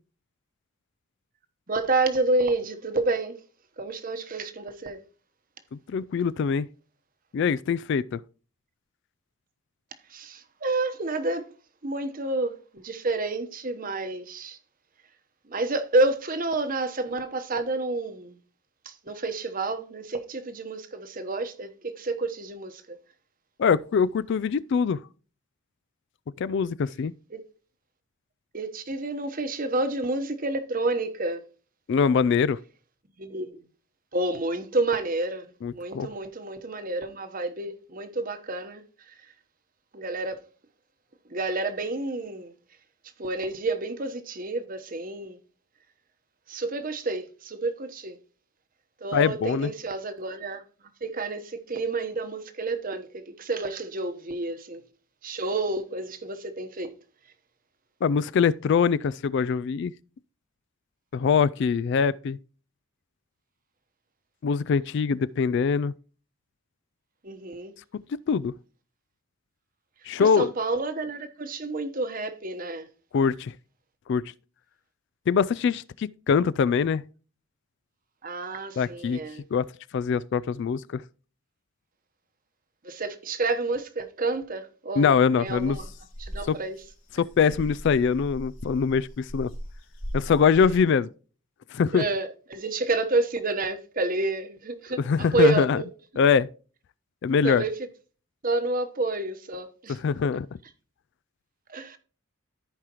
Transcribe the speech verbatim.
Boa tarde, Luigi. Tudo bem? Como estão as coisas com você? Tudo tranquilo também. E aí, o que você tem feito? Ah, nada muito diferente, mas. Mas eu, eu fui no- na semana passada num, num festival. Não sei que tipo de música você gosta. O que, que você curte de música? Olha, eu cu- eu curto ouvir de tudo. Qualquer música, assim. Eu tive num festival de música eletrônica. Não, maneiro. E, pô, muito maneiro. Muito Muito, bom. muito, muito maneiro. Uma vibe muito bacana. Galera, galera bem. Tipo, energia bem positiva, assim. Super gostei, super curti. Ah, é Tô bom, né? tendenciosa agora a ficar nesse clima aí da música eletrônica. O que que você gosta de ouvir, assim? Show, coisas que você tem feito? A música eletrônica, assim, eu gosto de ouvir. Rock, rap, música antiga, dependendo. Uhum. Escuto de tudo. Por São Show, Paulo a galera curte muito rap, né? curte, curte. Tem bastante gente que canta também, né? Ah, sim, Daqui, que é. gosta de fazer as próprias músicas. Você escreve música? Canta? Não, Ou eu não. tem Eu não alguma s- aptidão para sou, isso? sou péssimo nisso aí. Eu não, não, não mexo com isso, não. Eu só gosto de ouvir mesmo. É, a gente fica na torcida, né? Fica ali apoiando. É, é Eu também melhor. fico só no apoio, só.